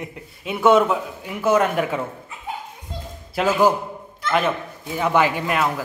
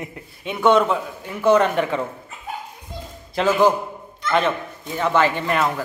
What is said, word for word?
इनको और इनको और अंदर करो। चलो गो, आ जाओ, ये अब आएंगे, मैं आऊँगा।